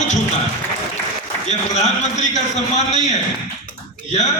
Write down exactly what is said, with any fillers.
कुछ होता है। यह प्रधानमंत्री का सम्मान नहीं है, यह